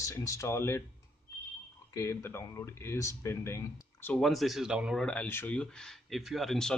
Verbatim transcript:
install it. Okay, the download is pending. So once this is downloaded, I'll show you. If you are installing